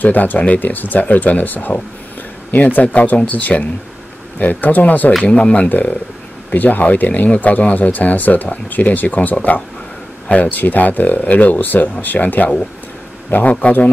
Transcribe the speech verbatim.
最大转捩点是在二专的时候，因为在高中之前，呃，高中那时候已经慢慢的比较好一点了，因为高中那时候参加社团去练习空手道，还有其他的热舞社，喜欢跳舞，然后高中